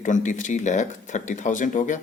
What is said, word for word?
Twenty three lakh thirty thousand हो गया।